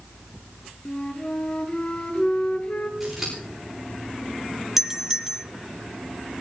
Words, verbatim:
(no speech)